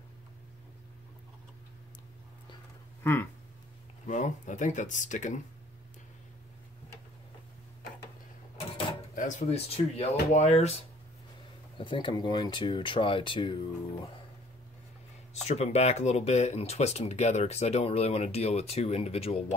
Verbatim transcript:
Hmm. Well, I think that's sticking. As for these two yellow wires, I think I'm going to try to strip them back a little bit and twist them together because I don't really want to deal with two individual wires.